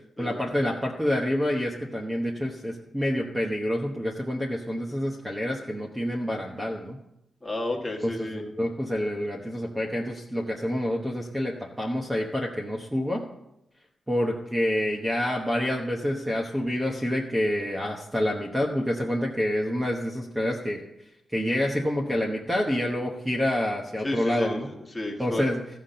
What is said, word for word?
la parte de la parte de arriba, y es que también, de hecho, es, es medio peligroso porque hazte cuenta que son de esas escaleras que no tienen barandal, ¿no? Ah, ok, sí, Entonces, sí. entonces, pues el, el gatito se puede caer. Entonces, lo que hacemos nosotros es que le tapamos ahí para que no suba, porque ya varias veces se ha subido así de que hasta la mitad, porque se cuenta que es una de esas escaleras que, que llega así como que a la mitad y ya luego gira hacia Sí, otro sí, lado, sí, ¿no? sí, Entonces, claro.